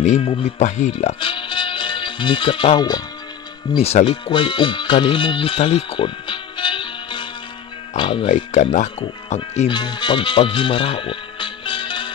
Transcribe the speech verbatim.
Nimo mipahilak, mikatawa, misalikway ug kanimo mitalikod. Angay kanako ang imong pagpanghimaraot.